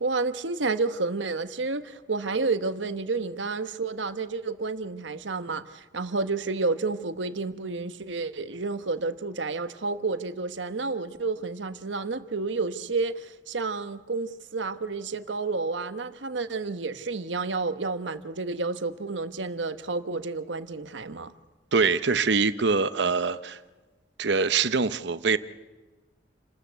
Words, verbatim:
哇，那听起来就很美了。其实我还有一个问题，就是你刚刚说到，在这个观景台上嘛，然后就是有政府规定不允许任何的住宅要超过这座山。那我就很想知道，那比如有些像公司啊，或者一些高楼啊，那他们也是一样要要满足这个要求，不能建的超过这个观景台吗？对，这是一个呃，这个市政府为